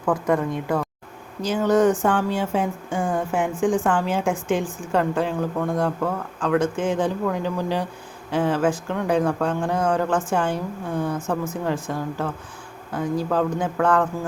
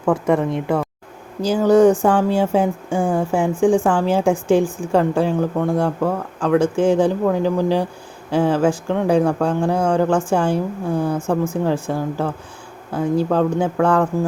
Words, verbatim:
പുറത്തിറങ്ങിയിട്ടോ. ഞങ്ങൾ സാമിയ ഫാൻസ് ഫാൻസിൽ സാമിയ ടെക്സ്റ്റൈൽസിൽ കണ്ടോ ഞങ്ങൾ പോണത്. അപ്പോൾ അവിടേക്ക് ഏതായാലും പോണതിൻ്റെ മുന്നേ വിശക്കണുണ്ടായിരുന്നു. അപ്പോൾ അങ്ങനെ ഓരോ ഗ്ലാസ് ചായയും സമൂസയും കഴിച്ചതാണ് കേട്ടോ. ഇനിയിപ്പോൾ അവിടുന്ന് എപ്പോഴാണ്